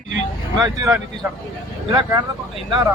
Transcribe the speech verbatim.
ਮੈਂ ਇੱਥੇ ਰਾਜਨੀਤੀ ਛੱਡ ਜਿਹੜਾ ਕਹਿਣ ਦਾ ਇੰਨਾ